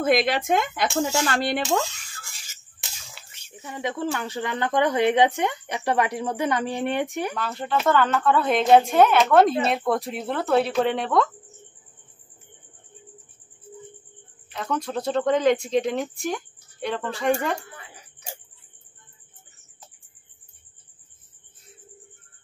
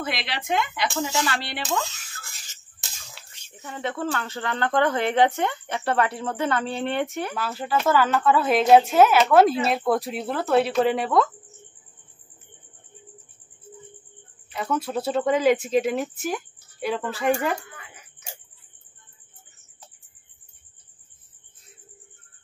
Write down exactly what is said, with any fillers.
হয়ে গেছে, এখন এটা নামিয়ে নেব। এখানে দেখুন মাংস রান্না করা হয়ে গেছে, একটা বাটির মধ্যে নামিয়ে নিয়েছি। মাংসটা তো রান্না করা হয়ে গেছে, এখন হিঙের কচুরিগুলো তৈরি করে নেব। এখন ছোট ছোট করে লেচি কেটে নিচ্ছি এরকম সাইজের।